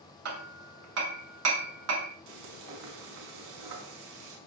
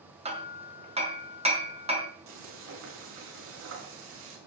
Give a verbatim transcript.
(no speech)